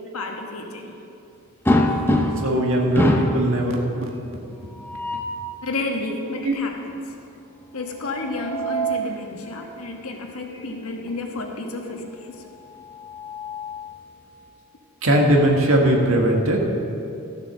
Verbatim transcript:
participated. So younger people never Rarely, but it happens. It's called young onset dementia and it can affect people in their forties or fifties. Can dementia be prevented?